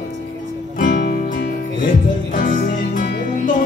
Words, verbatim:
Estoy